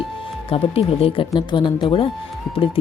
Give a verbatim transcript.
కాబట్టి హృదయ కఠినత్వాన్ని అంతా కూడా ఇప్పుడు